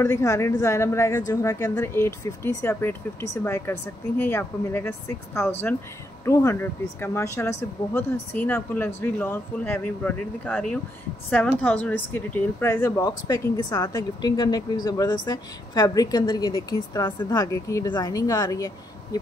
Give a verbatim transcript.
दिखा रहे हैं डिज़ाइनर बनाएगा जोहरा के अंदर एट फिफ्टी से, आप एट फिफ्टी से बाय कर सकती हैं। ये आपको मिलेगा six thousand two hundred rupees का। माशाल्लाह से बहुत हसीन आपको luxury lawn full heavy embroidery दिखा रही हूँ। सेवन थाउजेंड इसकी रिटेल प्राइस है। बॉक्स पैकिंग के साथ है, गिफ्टिंग करने के लिए ज़बरदस्त है। फैब्रिक के अंदर ये देखें इस तरह से धागे की ये डिज़ाइनिंग आ रही है। ये